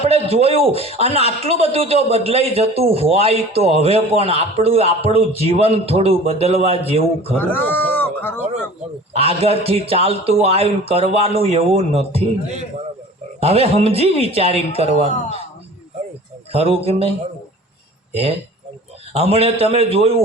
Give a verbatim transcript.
આપણે જોયું અને આટલું બધું જો બદલાઈ જતું હોય તો હવે પણ આપણું આપણું જીવન થોડું બદલવા જેવું ખરું. આગળથી ચાલતું આવ્યું કરવાનું એવું નથી. હવે સમજી વિચારીને કરવાનું ખરું કે નહીં? હે હમણે તમે જોયું